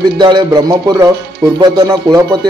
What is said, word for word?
विद्यालय ब्रह्मपुर पूर्वतन कुलपति